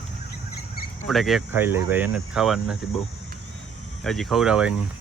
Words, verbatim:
આપણે કેક ખાઈ લઈ ભાઈ, એને ખાવાનું નથી બહુ, હજી ખવડાવાય નહીં.